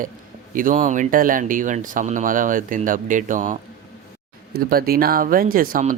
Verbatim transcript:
இதுவும் Winterland event சம்மந்தமாக தான் வருது இந்த அப்டேட்டும். இது பார்த்திங்கன்னா அவெஞ்சர்ஸ் சம்மந்தம்